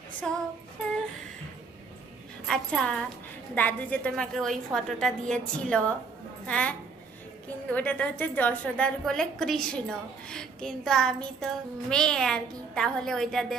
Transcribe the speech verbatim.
সব। আচ্ছা দাদু যে তোমাকে ওই ফটোটা দিয়েছিল, হ্যাঁ, কিন্তু ওটা তো হচ্ছে যশোদার কোলে কৃষ্ণ, কিন্তু আমি তো মেয়ে আর কি, তাহলে ওইটা